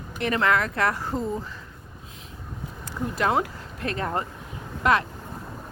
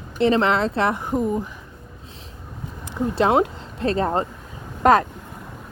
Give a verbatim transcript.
in America who who don't pig out, but